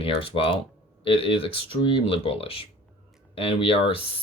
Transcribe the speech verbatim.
here as well. It is extremely bullish. And we are